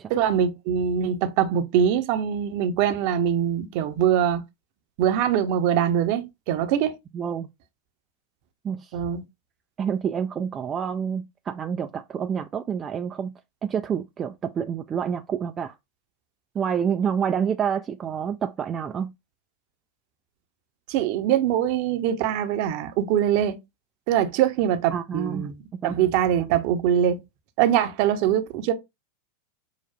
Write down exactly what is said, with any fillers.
Tức là mình mình tập tập một tí xong mình quen là mình kiểu vừa vừa hát được mà vừa đàn được ấy, kiểu nó thích ấy. Wow. Ờ. Em thì em không có um, khả năng kiểu cảm thụ âm nhạc tốt nên là em không em chưa thử kiểu tập luyện một loại nhạc cụ nào cả. Ngoài ngoài đàn guitar chị có tập loại nào nữa không? Chị biết mỗi guitar với cả ukulele. Tức là trước khi mà tập À, ừm, tập vâng. guitar thì tập ukulele. Ờ, nhạc Taylor Swift cũng chưa